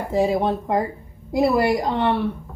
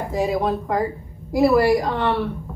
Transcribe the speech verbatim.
to edit one part. Anyway, um,